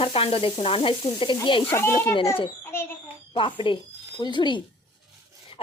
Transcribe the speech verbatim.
আর কাণ্ড দেখুন, আনহা স্কুল থেকে গিয়ে এই সবগুলো কিনে এনেছে। বাপরে ফুলঝুরি।